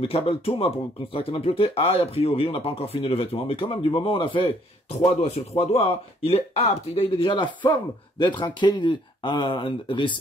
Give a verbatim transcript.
Mekabel Touma pour contracter l'impureté. Ah, a priori, on n'a pas encore fini le vêtement. Mais quand même, du moment où on a fait trois doigts sur trois doigts, il est apte, il a, il a déjà la forme d'être un, un, un, un